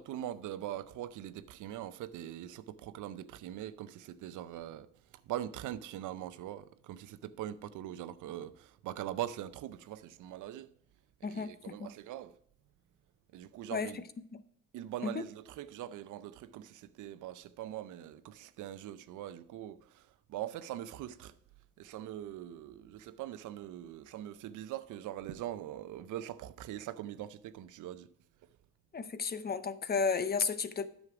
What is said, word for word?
Tout le monde euh, bah, croit qu'il est déprimé en fait et il s'autoproclame déprimé comme si c'était genre euh, bah, une trend finalement, tu vois, comme si c'était pas une pathologie alors que euh, bah, qu'à la base c'est un trouble, tu vois, c'est une maladie et qui Mhm, est quand même mhm. assez grave. Et du coup, genre, Ouais, il, effectivement. il banalise Mhm. le truc, genre, il rend le truc comme si c'était, bah, je sais pas moi, mais comme si c'était un jeu, tu vois. Et du coup, bah, en fait, ça me frustre. Et ça me, je sais pas, mais ça me, ça me fait bizarre que, genre, les gens euh, veulent s'approprier ça comme identité, comme tu as dit. Effectivement. Donc, euh, il y a ce type de